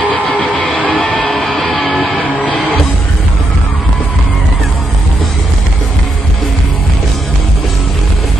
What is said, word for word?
(no speech)